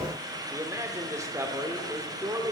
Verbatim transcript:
The imagined discovery is purely